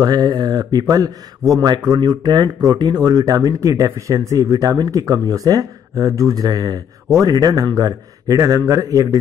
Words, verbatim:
है पीपल, वो micronutrient, protein और विटामिन की डेफिशिएंसी, विटामिन की कमियों से जूझ रहे हैं। और हिडन हंगर, हिडन हंगर एक